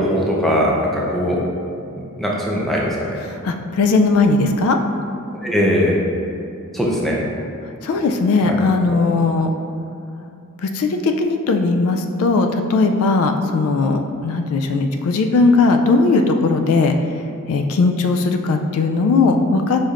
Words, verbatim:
とか、なんかこう、なんかそういうのないですかね？あ、プレゼンの前にですか？ええええ。そうですね。そうですね。はい。あの、物理的にと言いますと、例えば、その、なんて言うんでしょうね、じご自分がどういうところで、え、緊張するかっていうのを分かっ